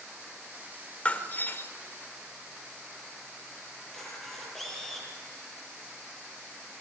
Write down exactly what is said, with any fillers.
(no speech)